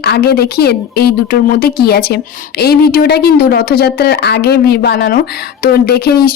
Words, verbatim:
আগে দেখি এই দুটোর মধ্যে কি আছে। এই ভিডিওটা কিন্তু রথযাত্রার আগে বানানো, তো দেখে